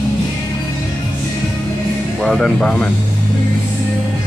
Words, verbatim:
Well done, barman.